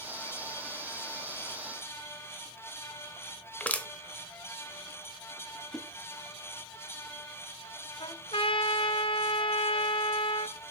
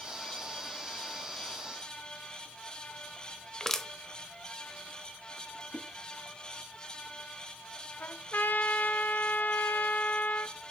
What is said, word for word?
(no speech)